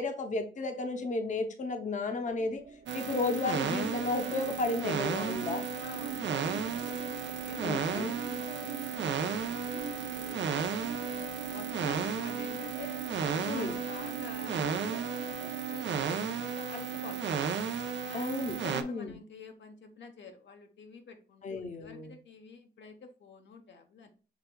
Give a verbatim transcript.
ఒక వ్యక్తి దగ్గర నుంచి మీరు నేర్చుకున్న జ్ఞానం అనేది మీకు రోజువారీ జీవితంలో ఉపయోగపడింది ఏమైనా ఉందా? అవును. మనం హ్మ్. ఇంకా ఏ పని చెప్పినా చేయరు. వాళ్ళు టీవీ పెట్టుకుంటారు. అయ్యో! ఇదివరకైతే టీవీ, ఇప్పుడైతే ఫోను, ట్యాబ్‌లు అన్నీ.